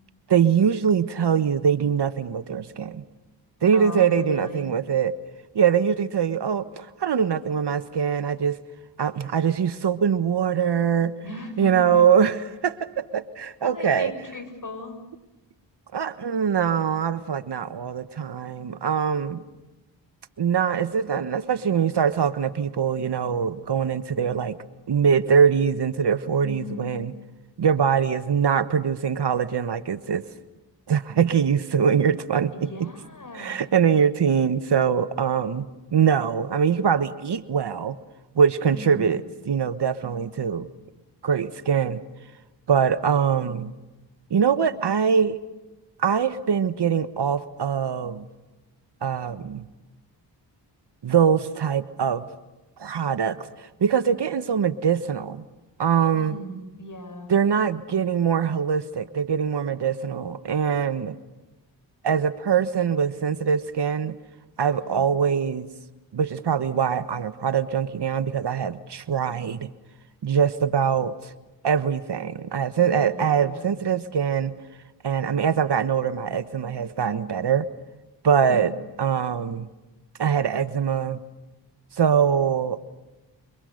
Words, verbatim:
they usually tell you they do nothing with your skin. They usually oh, tell you they do nothing with it. Yeah, they usually tell you, oh, I don't do nothing with my skin. I just, I, I just use soap and water, you know. Okay. Are they truthful? Uh, no, I feel like not all the time. Um, not, it's just, especially when you start talking to people, you know, going into their like mid thirties, into their forties, when your body is not producing collagen like it's, it's like it used to in your twenties yeah. and in your teens. So, um, no, I mean, you can probably eat well, which contributes, you know, definitely to great skin. But, um, you know what? I, I've been getting off of, um, those type of products because they're getting so medicinal. Um, yeah. They're not getting more holistic. They're getting more medicinal. And as a person with sensitive skin, I've always, which is probably why I'm a product junkie now, because I have tried just about everything. I have, I have sensitive skin, and I mean, as I've gotten older, my eczema has gotten better, but um, I had eczema. So